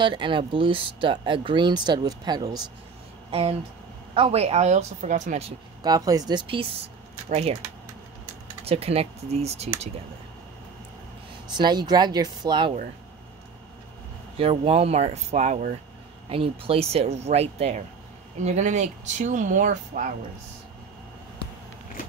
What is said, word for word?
stud and a blue stud, a green stud with petals. And oh wait, I also forgot to mention, gotta place this piece right here to connect these two together. So now you grab your flower, your Walmart flower, and you place it right there. And you're gonna make two more flowers.